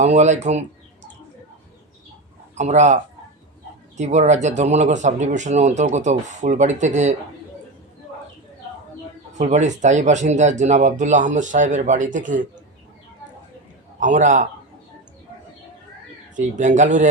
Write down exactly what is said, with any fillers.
আসসালামু আলাইকুম। আমরা ত্রিপুরা রাজ্যের ধর্মনগর সাব ডিভিশনের অন্তর্গত ফুলবাড়ি থেকে ফুলবাড়ির স্থায়ী বাসিন্দা জনাব আবদুল্লাহ আহমদ সাহেবের বাড়ি থেকে আমরা এই বেঙ্গালুরে